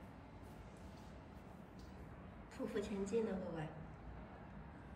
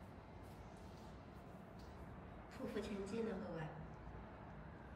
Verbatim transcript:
匍匐前进呢，各位。